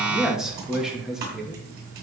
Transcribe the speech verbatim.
Yes, why should hesitate?